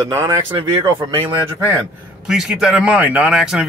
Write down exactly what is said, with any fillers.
A non-accident vehicle from mainland Japan. Please keep that in mind. Non-accident